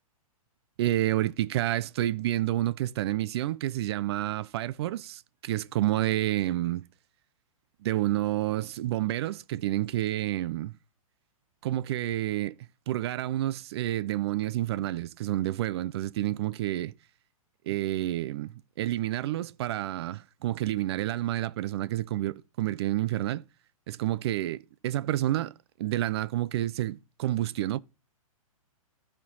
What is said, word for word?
Eh, ahoritica estoy viendo uno que está en emisión que se llama Fire Force, que es como de, mm, de unos bomberos que tienen que mm, como que purgar a unos eh, demonios infernales que son de fuego. Entonces tienen como que eh, eliminarlos para como que eliminar el alma de la persona que se convir- convirtió en infernal. Es como que esa persona de la nada como que se combustionó